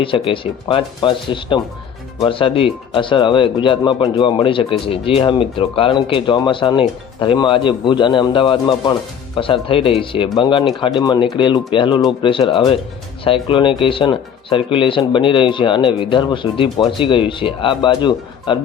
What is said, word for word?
શકે છે। પાંચ પાંચ સિસ્ટમ વરસાદી અસર હવે ગુજરાતમાં પણ જોવા મળી શકે છે। જી હા મિત્રો, કારણ કે ચોમાસાની ધરીમાં આજે ભુજ અને અમદાવાદમાં પણ પસાર થઈ રહી છે। બંગાળની ખાડીમાં નીકળેલું પહેલું લો પ્રેશર હવે સાયક્લોનિકેશન સર્ક્યુલેશન બની રહ્યું છે અને વિદર્ભ સુધી પહોંચી ગયું છે। આ બાજુ